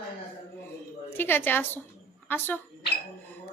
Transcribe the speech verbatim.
ঠিক আছে, আসো আসো।